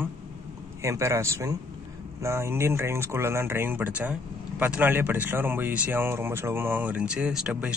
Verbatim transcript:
என் பேர் அஸ்வின். நான் Indian driving ஸ்கூலில் தான் டிரைவிங் படித்தேன். பத்து நாள்லேயே படிச்சிட்டேன். ரொம்ப ஈஸியாகவும் ரொம்ப சுலபமாகவும் இருந்துச்சு. Step by